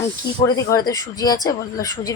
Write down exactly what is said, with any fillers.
আমি কী করে দিই, ঘরে তো সুজি আছে, বললো সুজি